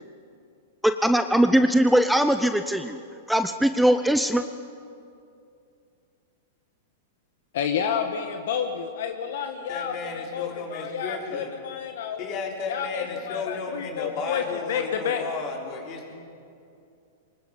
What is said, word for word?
But I'm not, I'm gonna give it to you the way I'm gonna give it to you. I'm speaking on Ishmael. Hey, y'all being bogus. Hey, well, y'all that man is showing them in scripture. He asked that man to show them in the Bible. The Quran where